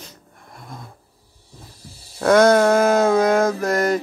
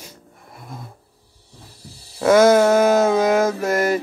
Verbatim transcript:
Ah, well, babe.